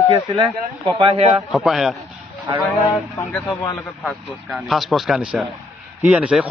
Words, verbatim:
কি আছিলে কপাহেয়া কপাহেয়া আৰু সংকেত হোৱাৰ লগত ফাষ্ট পোষ্ট কানি ফাষ্ট পোষ্ট কানিছে কি আনিছে